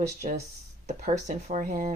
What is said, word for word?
was just the person for him.